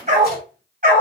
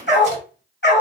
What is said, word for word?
(no speech)